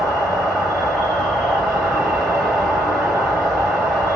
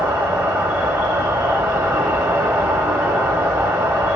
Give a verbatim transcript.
(no speech)